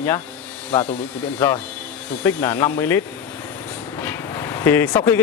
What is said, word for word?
nhá. Và tủ điện rời, dung tích là năm mươi lít. Thì sau khi